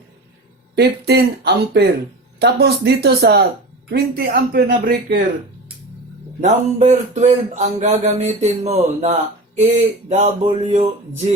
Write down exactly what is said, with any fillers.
fifteen ampere. Tapos dito sa twenty ampere na breaker, number twelve ang gagamitin mo na A W G.